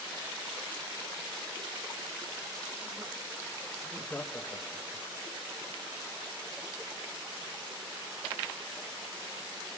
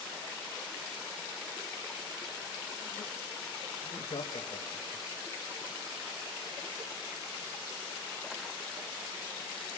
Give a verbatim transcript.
(no speech)